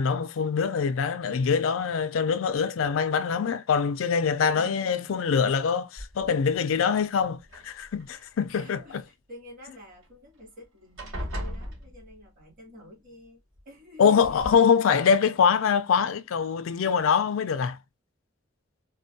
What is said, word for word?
Nó mà phun nước thì ráng ở dưới đó cho nước nó ướt là may mắn lắm á, còn mình chưa nghe người ta nói phun lửa là có có cần đứng ở dưới đó hay không. Tôi nghe nói là phun nước là sẽ đừng có ở dưới đó, thế cho nên là phải tranh thủ chứ. Ô, không không không phải đem cái khóa ra khóa cái cầu tình yêu vào đó mới được à?